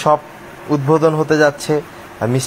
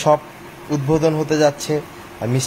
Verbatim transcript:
Shop উদ্বোধন হতে যাচ্ছে।